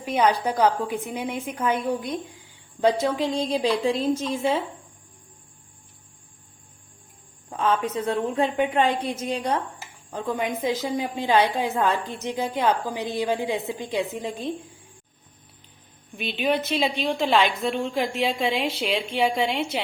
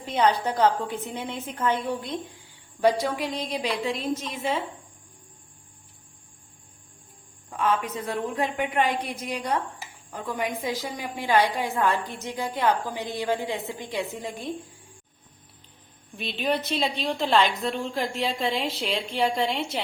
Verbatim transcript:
Recipe आज तक आपको किसी ने नहीं सिखाई होगी। बच्चों के लिए ये बेहतरीन चीज है, तो आप इसे जरूर घर पे ट्राई कीजिएगा और कमेंट सेक्शन में अपनी राय का इजहार कीजिएगा कि आपको मेरी ये वाली रेसिपी कैसी लगी। वीडियो अच्छी लगी हो तो लाइक जरूर कर दिया करें, शेयर किया करें।